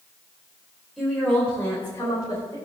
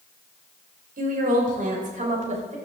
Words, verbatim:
Two-year-old plants come up with